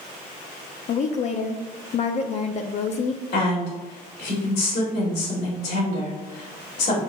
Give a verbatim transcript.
A week later, Margaret learned that Rosie... And if you can slip in something tender, some